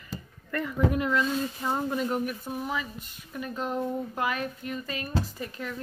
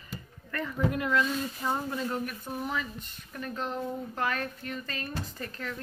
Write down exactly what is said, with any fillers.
But yeah, we're gonna run into town. I'm gonna go get some lunch. Gonna go buy a few things, take care of